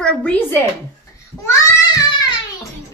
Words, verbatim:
for a reason. Why?